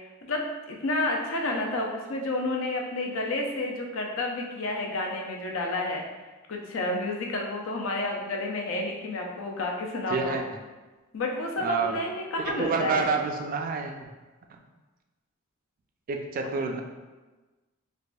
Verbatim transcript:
मतलब इतना अच्छा गाना था उसमें जो उन्होंने अपने गले से जो कर्तव्य किया है गाने में जो डाला है कुछ म्यूजिकल, वो तो हमारे गले में है नहीं कि मैं आपको गा के सुना जी पाऊँ। है। बट वो सब अब नए में कहाँ एक मिलता है। वर्ड आपने सुना है? एक चतुर